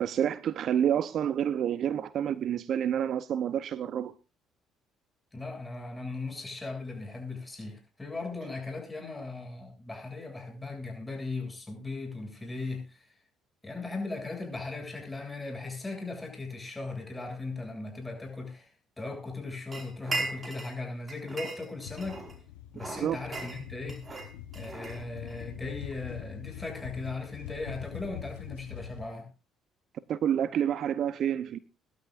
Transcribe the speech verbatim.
بس ريحته تخليه اصلا غير غير محتمل بالنسبه لي، ان انا اصلا ما اقدرش اجربه. لا انا انا من نص الشعب اللي بيحب الفسيخ. في برضه الاكلات ياما بحريه بحبها، الجمبري والصبيط والفيليه. يعني بحب الاكلات البحريه بشكل عام، يعني بحسها كده فاكهه الشهر كده. عارف انت لما تبقى تاكل تعك طول الشهر وتروح تاكل كده حاجه على مزاج، اللي هو بتاكل سمك بس انت بالظبط. عارف ان انت ايه، آه جاي آه، دي فاكهه كده. عارف انت ايه هتاكلها وانت عارف انت مش هتبقى شبعان. انت بتاكل الاكل بحري بقى فين؟ في